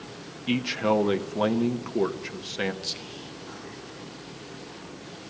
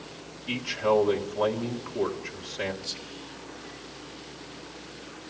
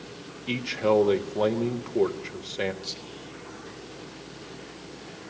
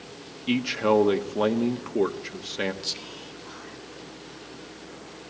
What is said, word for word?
Each held a flaming torch of Samson.